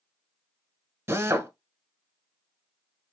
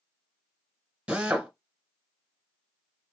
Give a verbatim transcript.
(no speech)